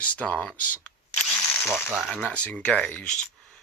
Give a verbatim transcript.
starts like that and that's engaged,